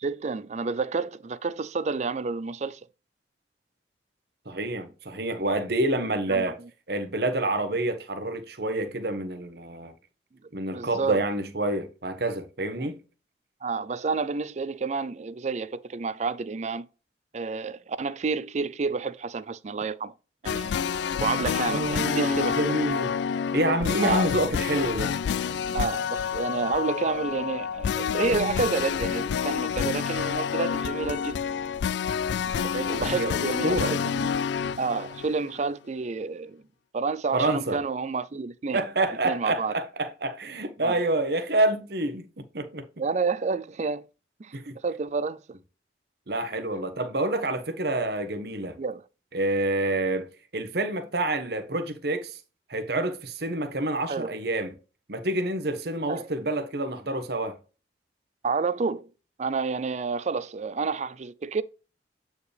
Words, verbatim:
جدا. انا بذكرت ذكرت الصدى اللي عمله المسلسل. صحيح صحيح. وقد ايه لما ال- لما البلاد العربية اتحررت شوية كده من ال- من القبضة بالظبط. يعني شوية وهكذا، فاهمني؟ اه بس انا بالنسبه لي كمان زيك بتفق معك عادل امام. آه انا كثير كثير كثير بحب حسن حسني الله يرحمه يعني. وعبلة كامل كثير كثير بحبهم. ايه يا عم، ايه يا عم اه ذوقك الحلو ده؟ اه بس يعني عبلة كامل يعني هي اعتزلت يعني كان مكتبة، لكن الممثلات جميلة جدا بحب هي يعني. أسطورة. اه فيلم خالتي فرنسا عشانهم فرنسا. كانوا هم فيه الاثنين الاثنين مع بعض. اه ايوه يا خالتي. انا يا خالتي يا خالتي فرنسا. لا حلو والله. طب بقول لك على فكرة جميلة. يلا. آه الفيلم بتاع البروجكت اكس هيتعرض في السينما كمان عشر حلو. ايام، ما تيجي ننزل سينما وسط البلد كده ونحضره سوا؟ على طول. انا يعني خلص انا ححجز التيكت